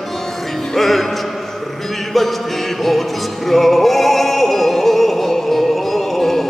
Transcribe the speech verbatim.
Revenge, revenge, Timotheus Crown.